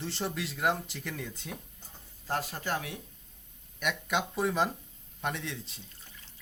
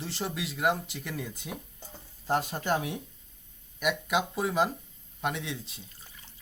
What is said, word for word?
দুইশো বিশ gram chicken নিয়েছি, তার সাথে আমি এক কাপ পরিমাণ পানি দিয়ে দিচ্ছি।